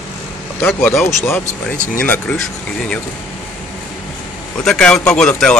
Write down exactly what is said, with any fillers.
А так вода ушла, посмотрите, ни на крышах, нигде нету. Вот такая вот погода в Таиланде.